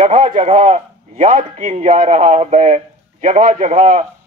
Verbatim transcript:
जगह जगह याद किन जा रहा है, जगह जगह